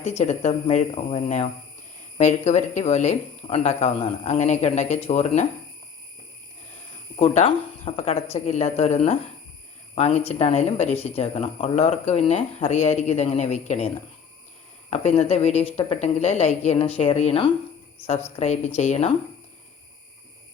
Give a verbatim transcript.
വറ്റിച്ചെടുത്ത് മെഴു പിന്നെ മെഴുക്ക് പുരട്ടി പോലെയും ഉണ്ടാക്കാവുന്നതാണ്. അങ്ങനെയൊക്കെ ഉണ്ടാക്കിയ ചോറിന് കൂട്ടാം. അപ്പോൾ കടച്ചക്ക ഇല്ലാത്തവരൊന്ന് വാങ്ങിച്ചിട്ടാണേലും പരീക്ഷിച്ച് വെക്കണം. ഉള്ളവർക്ക് പിന്നെ അറിയാമായിരിക്കും ഇതെങ്ങനെ വയ്ക്കണേന്ന്. അപ്പോൾ ഇന്നത്തെ വീഡിയോ ഇഷ്ടപ്പെട്ടെങ്കിൽ ലൈക്ക് ചെയ്യണം, ഷെയർ ചെയ്യണം, സബ്സ്ക്രൈബ് ചെയ്യണം.